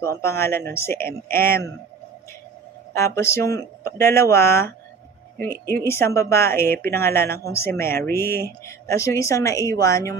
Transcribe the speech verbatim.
So, ang pangalan nun si M M. Tapos yung dalawa, yung, yung isang babae, pinangalanan kong si Mary. Tapos yung isang naiwan, yung